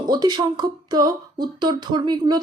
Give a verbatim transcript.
অতি সংক্ষিপ্ত উত্তরধর্মীগুলো